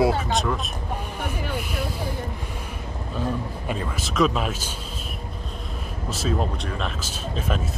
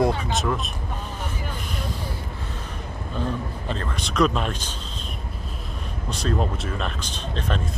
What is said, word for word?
Walking to it. Um, anyway, it's a good night. We'll see what we'll do next, if anything.